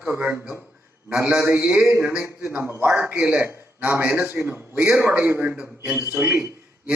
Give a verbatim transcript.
வேண்டும். நல்லதையே நினைத்து நம்ம வாழ்க்கையில நாம என்ன செய்யணும், உயர்வடைய வேண்டும் என்று சொல்லி